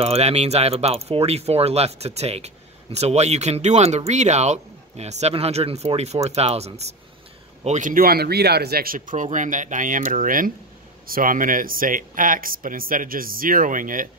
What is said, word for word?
So that means I have about forty-four left to take. And so what you can do on the readout, yeah, seven hundred forty-four thousandths. What we can do on the readout is actually program that diameter in. So I'm going to say X, but instead of just zeroing it,